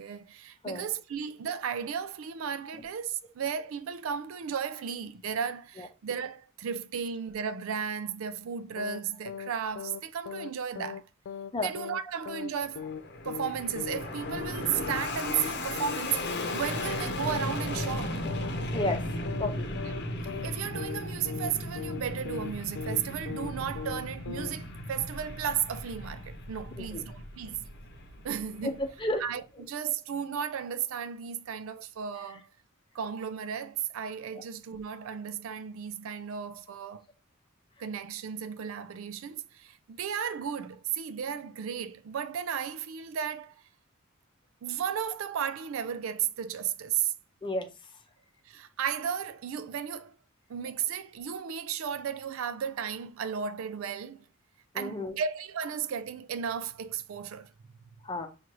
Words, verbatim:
Yeah. Oh, Because flea, the idea of flea market is where people come to enjoy flea. There are yeah. there are thrifting, there are brands, there are food trucks, there are crafts. They come to enjoy that. They do not come to enjoy f- performances. If people will stand and see performance, when will they go around and shop? Yes, totally. If you're doing a music festival, you better do a music festival. Do not turn it music festival plus a flea market. No, please don't. Please. I just do not understand these kind of uh, conglomerates. I, I just do not understand these kind of uh, connections and collaborations. They are good. See, they are great. But then I feel that one of the party never gets the justice. Yes. Either you, when you mix it, you make sure that you have the time allotted well and Mm-hmm. everyone is getting enough exposure. Huh.